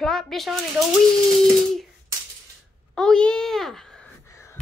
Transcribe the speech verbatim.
plop this on and go wee. Oh yeah.